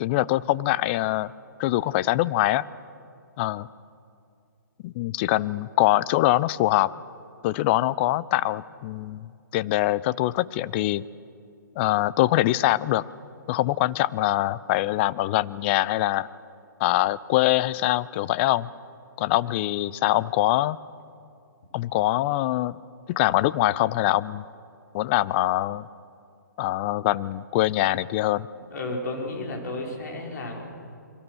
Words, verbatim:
Kiểu như là, tôi không ngại, ờ, cho dù có phải ra nước ngoài á, ờ, ừm, chỉ cần có chỗ đó nó phù hợp, rồi chỗ đó nó có tạo, ừm, tiền đề cho tôi phát triển thì, ờ, tôi có thể đi xa cũng được. Tôi không có quan trọng là phải làm ở gần nhà hay là ở quê hay sao, kiểu vậy á ông. Còn ông thì sao? Ông có ông có thích làm ở nước ngoài không hay là ông muốn làm ở ở gần quê nhà này kia hơn? Ừ, tôi nghĩ là tôi sẽ làm